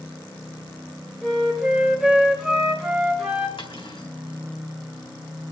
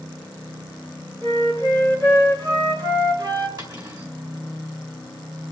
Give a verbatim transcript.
(no speech)